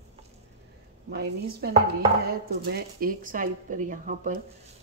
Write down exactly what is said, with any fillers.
mayonnaise मैंने ली है तो मैं एक साइड पर यहाँ पर